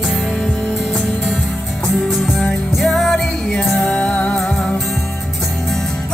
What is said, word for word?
(no speech)